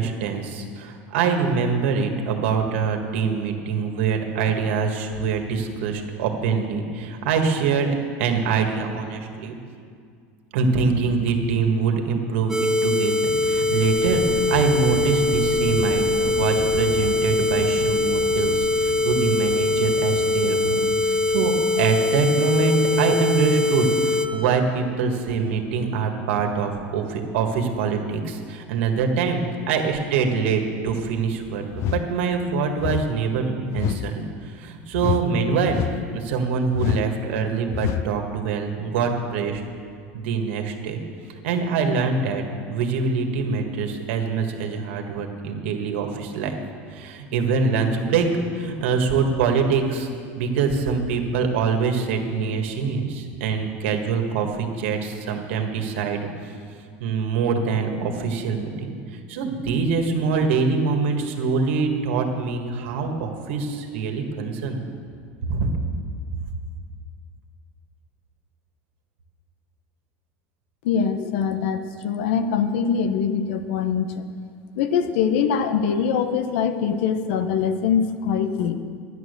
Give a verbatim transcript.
tense. I remember it about a team meeting where ideas were discussed openly. I shared an idea honestly, and thinking the team would improve it together. Later, I noticed the same idea was presented by someone else to the manager as their own. So, at that moment, I understood why people say meetings are part of offi- office politics. Another time, I stayed late to finish work, but my fault was never mentioned. So, meanwhile, someone who left early but talked well got praised the next day. And I learned that visibility matters as much as hard work in daily office life. Even lunch break uh, showed politics because some people always sit near seniors and casual coffee chats sometimes decide mm, more than official meeting. So these small daily moments slowly taught me how office really function. Yes, uh, that's true, and I completely agree with your point. Because daily life, daily office life teaches uh, the lessons quietly.